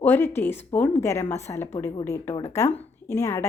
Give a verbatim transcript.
ഒരു ടീസ്പൂൺ ഗരം മസാലപ്പൊടി കൂടി ഇട്ട് കൊടുക്കാം. ഇനി അട